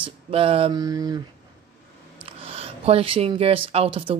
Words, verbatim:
um, project singers out of the